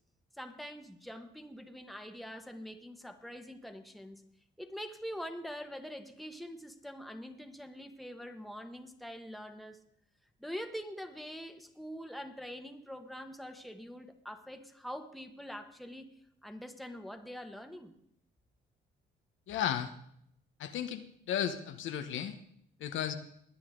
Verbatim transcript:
sometimes jumping between ideas and making surprising connections. It makes me wonder whether education system unintentionally favor morning style learners. Do you think the way school and training programs are scheduled affects how people actually understand what they are learning? Yeah, I think it does absolutely because